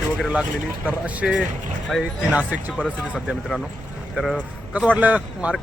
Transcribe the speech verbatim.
वगैरे लागलेली. तर असे आहे ती नाशिकची परिस्थिती सध्या मित्रांनो. तर कसं वाटलं मार्केट